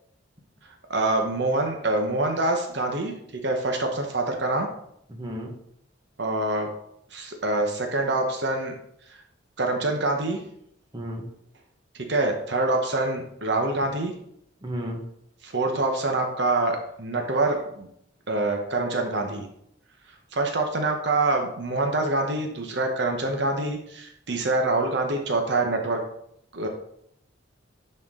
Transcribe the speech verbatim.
अ, मोहन अ, मोहनदास गांधी। ठीक है, first option father का नाम। हम्म। Second option Karamchand Gandhi. हम्म। ठीक है, थर्ड ऑप्शन राहुल गांधी। हम्म। फोर्थ ऑप्शन आपका नटवर अ, करमचंद गांधी। फर्स्ट ऑप्शन है आपका मोहनदास गांधी, दूसरा है करमचंद गांधी, तीसरा है राहुल गांधी, चौथा है नटवर।